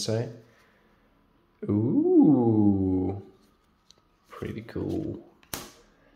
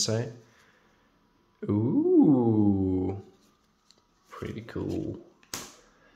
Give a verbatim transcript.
say. Ooh, pretty cool.